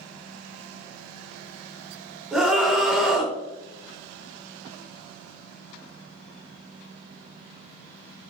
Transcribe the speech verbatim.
(no speech)